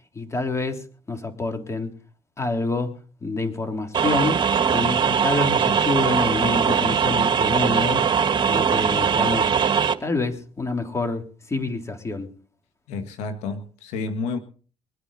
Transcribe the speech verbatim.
y tal vez nos aporten algo de información y tal vez nos ayuden a tal vez una mejor civilización. Exacto, sí, muy,